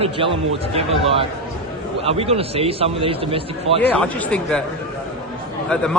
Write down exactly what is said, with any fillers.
Gel them all together, like, are we going to see some of these domestic fights? Yeah, soon? I just think that at the moment